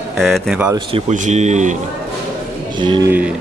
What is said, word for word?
É, tem vários tipos de, de